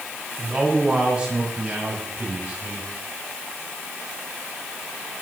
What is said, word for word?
And all the while smoking out peacefully.